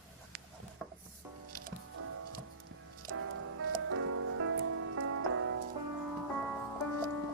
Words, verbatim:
(no speech)